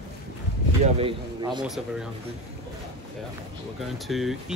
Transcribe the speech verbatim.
You are very hungry. I'm also very hungry. Yeah, we're going to eat.